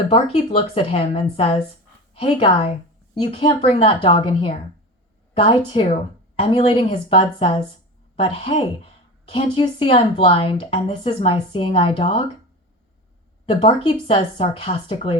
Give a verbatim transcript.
The barkeep looks at him and says, "Hey Guy, you can't bring that dog in here." Guy too, emulating his bud, says, "But hey, can't you see I'm blind and this is my seeing eye dog?" The barkeep says sarcastically,